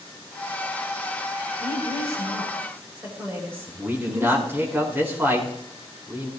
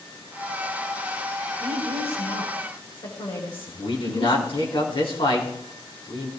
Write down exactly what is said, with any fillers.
We do not. Said Pelagus. We do not take up this fight. We